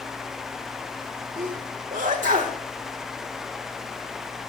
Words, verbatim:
(no speech)